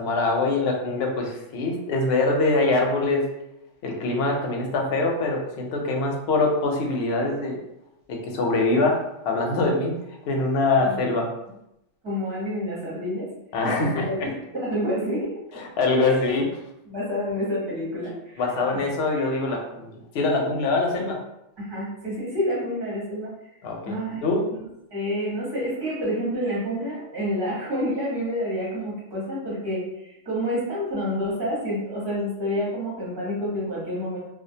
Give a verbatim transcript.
tomar agua y la cumbia, pues sí, es verde, hay árboles, el clima también está feo, pero siento que hay más por posibilidades de, de que sobreviva, hablando de mí, en una selva. Como alguien en las ardillas. Ah. Algo así. Algo así. Basado en esa película. Basado en eso, yo digo la. ¿Sí era la jungla, la selva? Ajá, sí, sí, sí, la jungla de la selva. Ok. Ay, ¿tú? Eh, no sé, es que por ejemplo en la jungla, en la jungla a mí me daría como que cosa, porque como es tan frondosa, siento, o sea, estaría como que en pánico que en cualquier momento